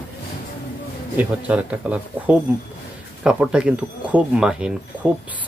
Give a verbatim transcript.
এই হচ্ছে আরেকটা কালার, খুব কাপড়টা কিন্তু খুব মাহিন, খুব